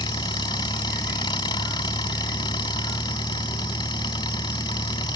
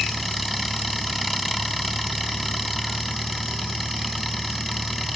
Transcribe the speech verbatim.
(no speech)